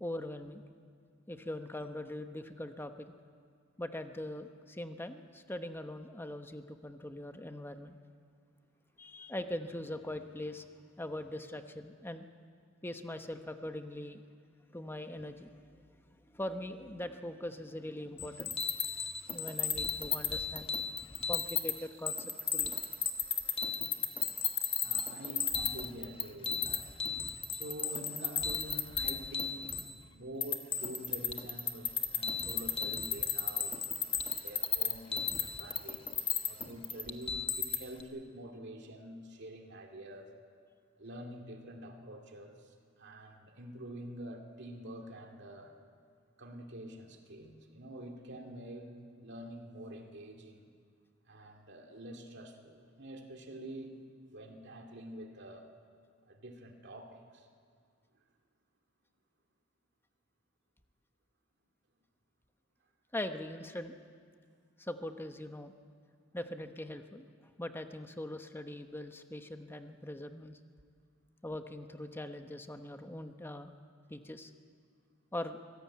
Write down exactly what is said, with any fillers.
overwhelming if you encounter a difficult topic, but at the same time, studying alone allows you to control your environment. I can choose a quiet place, avoid distraction, and pace myself accordingly to my energy. For me, that focus is really important when I need to understand complicated concept fully. Uh, I completely agree with that. So, in conclusion, I think both group studies and so- and solo study they have their own unique advantages. For group study, it helps with motivation, sharing ideas, learning different approaches, and improving uh, teamwork and uh, communication skills. You know, it can make learning more engaging and uh, less stressful, you know, especially when tackling with uh, uh, different topics. I agree. Instant support is, you know, definitely helpful, but I think solo study builds patience and perseverance. Working through challenges on your own uh, teaches or